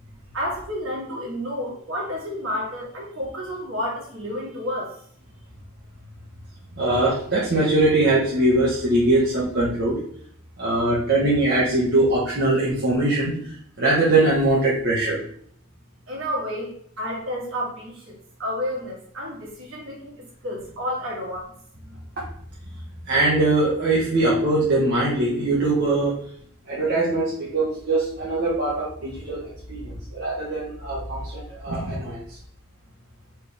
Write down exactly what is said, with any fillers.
as we learn to ignore what doesn't matter and focus on what is relevant to us. Uh, tax maturity helps viewers regain some control, uh, turning ads into optional information rather than unwanted pressure. In a way, I test our patience, awareness, and decision making skills all at once. And uh, if we approach them mindly, YouTube uh, advertisements becomes just another part of digital experience rather than a constant uh, annoyance.